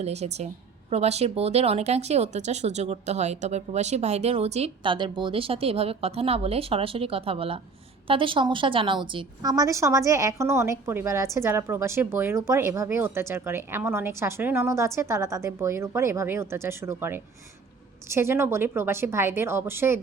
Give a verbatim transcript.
চলে এসেছে। প্রবাসীর বউদের অনেকাংশেই অত্যাচার সহ্য করতে হয়, তবে প্রবাসী ভাইদের উচিত তাদের বউদের সাথে এভাবে কথা না বলে সরাসরি কথা বলা, তাদের সমস্যা জানা উচিত। আমাদের সমাজে এখনও অনেক পরিবার আছে যারা প্রবাসীর বউয়ের উপর এভাবে অত্যাচার করে। এমন অনেক শাশুড়ি ননদ আছে তারা তাদের বউয়ের উপর এভাবে অত্যাচার শুরু করে। সেজন্য বলি প্রবাসী ভাইদের অবশ্যই